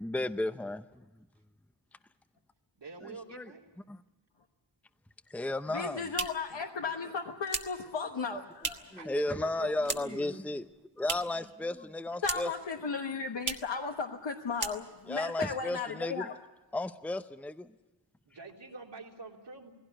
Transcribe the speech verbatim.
Bet, bet, fine. They don't want to get hell no. Nah. Bitch, did you ask about me for Christmas? Fuck no. Hell nah, y'all don't get shit. Y'all ain't special, nigga. I'm special. I want shit for New Year, bitch. I want something for Christmas. Y'all ain't special, nigga. I'm special, nigga. J G gonna buy you something for Christmas.